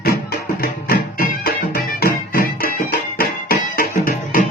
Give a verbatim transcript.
(no speech)